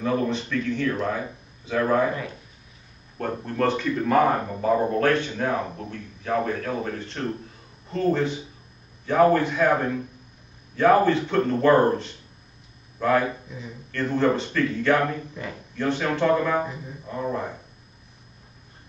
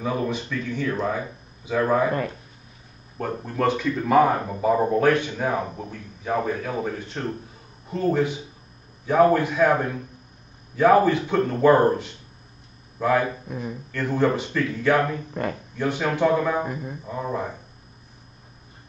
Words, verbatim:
Another one speaking here, right? Is that right? Right. But we must keep in mind about revelation now, what we Yahweh elevated to, who is Yahweh's having, Yahweh's putting the words, right, mm-hmm. in whoever's speaking. You got me? Right. You understand what I'm talking about? Mm-hmm. All right.